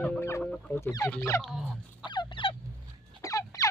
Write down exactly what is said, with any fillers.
Ito, chill lang.